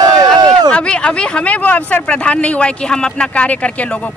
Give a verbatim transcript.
अभी अभी हमें वो अवसर प्रदान नहीं हुआ है कि हम अपना कार्य करके लोगों